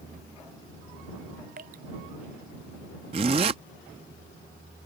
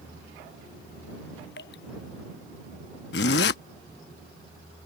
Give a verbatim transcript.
(no speech)